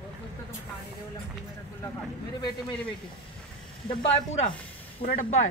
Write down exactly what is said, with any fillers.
और कुछ तो तुम खा नहीं रहे हो, लंकी में रसगुल्ला खा लो। मेरे बेटे मेरे बेटे डब्बा है, पूरा पूरा डब्बा है।